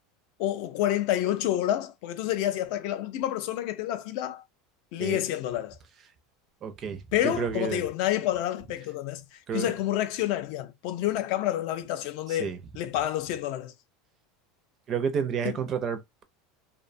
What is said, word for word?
o, o cuarenta y ocho horas, porque esto sería así hasta que la última persona que esté en la fila ligue cien dólares. Ok. Pero, como que... te digo, nadie puede hablar al respecto, ¿entendés? Creo... Entonces, ¿cómo reaccionarían? ¿Pondría una cámara en la habitación donde sí. le pagan los cien dólares? Creo que tendría que contratar